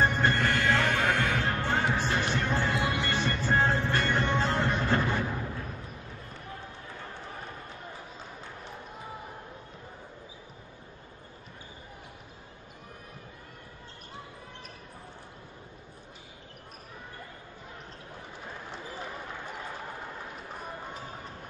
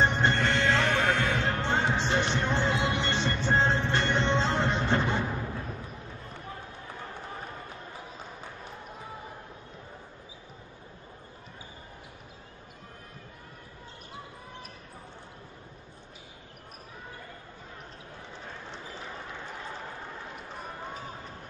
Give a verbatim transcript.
(no speech)